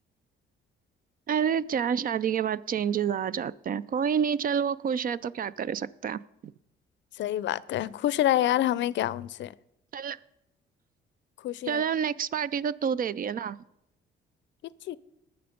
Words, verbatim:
अरे क्या, शादी के बाद चेंजेस आ जाते हैं, कोई नहीं, चल वो खुश है तो क्या कर सकते हैं। सही बात है, खुश रहे यार, हमें क्या उनसे। चल। खुशी है। चल, नेक्स्ट पार्टी तो तू दे रही है ना। किच्ची।